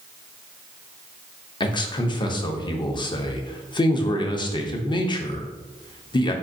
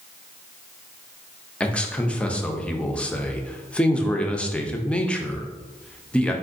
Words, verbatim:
Ex confesso, he will say, things were in a state of nature. The